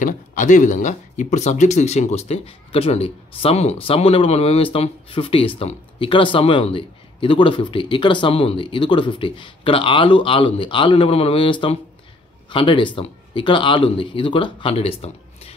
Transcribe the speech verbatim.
ఓకేనా. అదేవిధంగా ఇప్పుడు సబ్జెక్ట్స్ విషయంకి వస్తే ఇక్కడ చూడండి, సమ్ సమ్ ఉన్నప్పుడు మనం ఏమి ఇస్తాం, ఫిఫ్టీ ఇస్తాం. ఇక్కడ సమ్మే ఉంది, ఇది కూడా ఫిఫ్టీ. ఇక్కడ సమ్ ఉంది, ఇది కూడా ఫిఫ్టీ. ఇక్కడ ఆలు ఆలు ఉంది, ఆలు ఉన్నప్పుడు మనం ఏమి ఇస్తాం, హండ్రెడ్ ఇస్తాం. ఇక్కడ ఆలు ఉంది, ఇది కూడా హండ్రెడ్ ఇస్తాం.